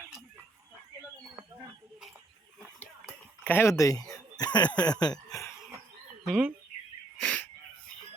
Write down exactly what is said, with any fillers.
काय होतंय?